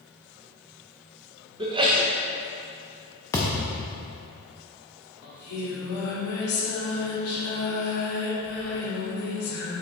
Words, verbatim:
You are my sunshine.